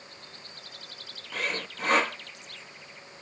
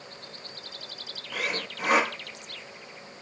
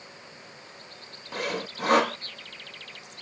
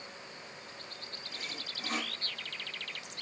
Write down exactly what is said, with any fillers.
(no speech)